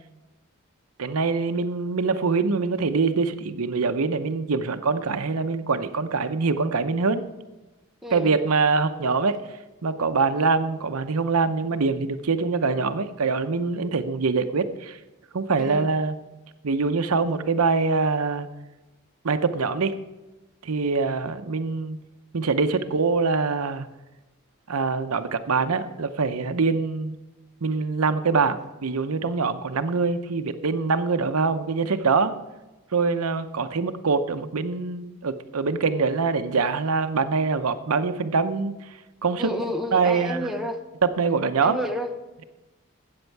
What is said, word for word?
Cái này thì mình mình là phụ huynh mà mình có thể đề đề xuất ý kiến với giáo viên để mình kiểm soát con cái, hay là mình quản lý con cái, mình hiểu con cái mình hơn. Cái Ừ. việc mà học nhóm ấy, mà có bạn làm có bạn thì không làm, nhưng mà điểm thì được chia chung cho cả nhóm ấy, cái đó là mình mình thấy cũng dễ giải quyết. Không phải là Ừ. là ví dụ như sau một cái bài à, bài tập nhóm đi, thì à, mình mình sẽ đề xuất cô là à, nói với các bạn á là phải điền, mình làm một cái bảng, ví dụ như trong nhóm có năm người thì viết tên năm người đó vào cái danh sách đó, rồi là có thêm một cột ở một bên, ở, ở bên cạnh đấy là đánh giá là bạn này là góp bao nhiêu phần trăm công Ừ, sức ừ, ừ. À, này, em hiểu rồi, tập này của cả nhóm. em hiểu rồi.